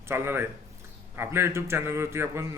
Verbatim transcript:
चालणार आहे. आपल्या यूट्यूब चॅनलवरती आपण